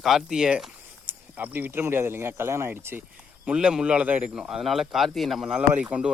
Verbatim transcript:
கார்த்தியை அப்படி விட்டுற முடியாது இல்லைங்க, கல்யாணம் ஆகிடுச்சு, முள்ளை முள்ளால் தான் எடுக்கணும். அதனால் கார்த்தியை நம்ம நல்ல வழி கொண்டு